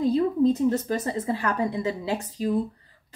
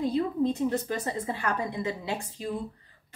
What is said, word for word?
You meeting this person is going to happen in the next few